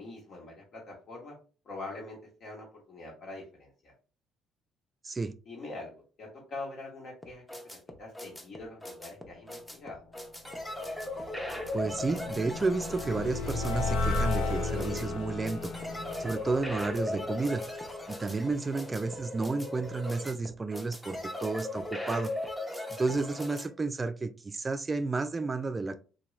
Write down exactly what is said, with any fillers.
mismo en varias plataformas, probablemente sea una oportunidad para diferenciar. Sí. Dime algo, ¿te ha tocado ver alguna queja que se repita seguido en los lugares que has investigado? Pues sí, de hecho he visto que varias personas se quejan de que el servicio es muy lento, sobre todo en horarios de comida. Y también mencionan que a veces no encuentran mesas disponibles porque todo está ocupado. Entonces eso me hace pensar que quizás sí hay más demanda de la